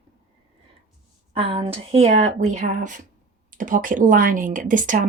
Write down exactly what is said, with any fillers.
And here we have the pocket lining. This time